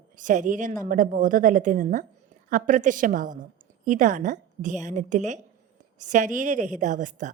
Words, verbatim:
ശരീരം നമ്മുടെ ബോധതലത്തിൽ നിന്ന് അപ്രത്യക്ഷമാകുന്നു. ഇതാണ് ധ്യാനത്തിലെ ശരീരരഹിതാവസ്ഥ.